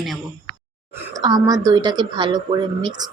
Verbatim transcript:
নেব। আমার দইটাকে ভালো করে মিক্স